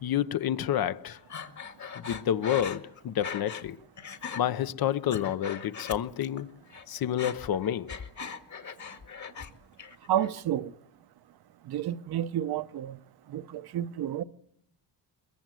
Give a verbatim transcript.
You to interact with the world, definitely. My historical novel did something similar for me. How so? Did it make you want to book a trip to Rome?